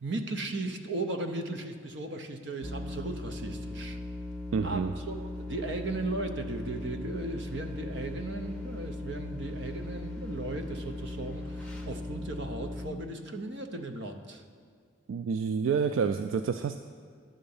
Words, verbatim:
Mittelschicht, obere Mittelschicht bis Oberschicht, ja, ist absolut rassistisch. Mhm. Absolut. Die eigenen Leute, die, die, die, es, werden die eigenen, es werden die eigenen Leute sozusagen aufgrund ihrer Hautfarbe diskriminiert in dem Land. Ja, klar, das, das, hast,